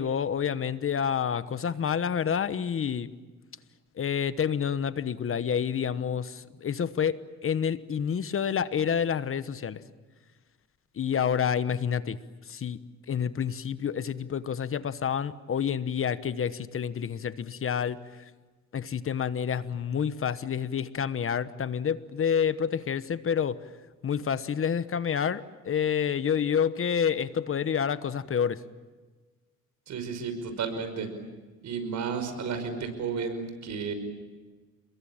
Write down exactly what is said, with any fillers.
obviamente a cosas malas, ¿verdad? Y eh, terminó en una película. Y ahí, digamos, eso fue en el inicio de la era de las redes sociales. Y ahora imagínate, si en el principio ese tipo de cosas ya pasaban, hoy en día que ya existe la inteligencia artificial, existen maneras muy fáciles de escamear, también de, de protegerse, pero muy fáciles de escamear, eh, yo digo que esto puede llegar a cosas peores. Sí, sí, sí, totalmente. Y más a la gente joven que